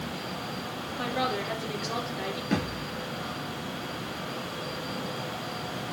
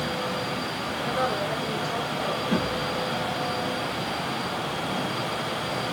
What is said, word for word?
My brother had to be told today.